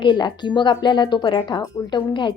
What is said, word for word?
गेला की मग आपल्याला तो पराठा उलटवून घ्यायचा